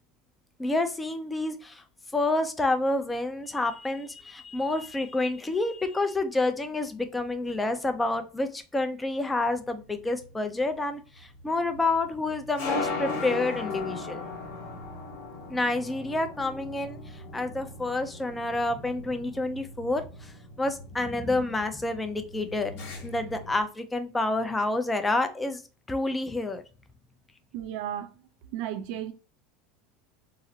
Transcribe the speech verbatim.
We are seeing these first ever wins happens more frequently because the judging is becoming less about which country has the biggest budget and more about who is the most prepared individual. Nigeria coming in as the first runner up in twenty twenty-four was another massive indicator that the African powerhouse era is truly here. Yeah, Niger-